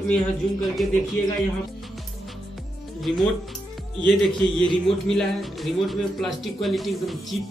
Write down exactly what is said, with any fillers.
में यहाँ जूम करके देखिएगा, यहाँ रिमोट ये देखिए, ये रिमोट मिला है। रिमोट में प्लास्टिक क्वालिटी एकदम चीप